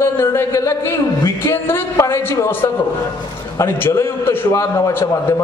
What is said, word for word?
निर्णय केला की विकेंद्रित पाण्याची व्यवस्था करू आणि जलयुक्त शिवार नावाच्या माध्यमातून